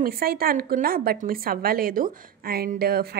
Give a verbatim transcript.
Miss అయితే అనుకున్నా but miss అవ్వలేదు. అండ్